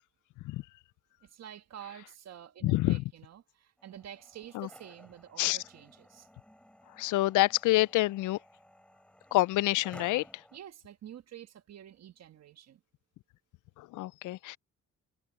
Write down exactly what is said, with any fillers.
It's like cards uh, in a deck, you know, and the deck stays the Oh, same, but the order changes. so that's create a new combination, right? Yes, like new traits appear in each generation. Okay.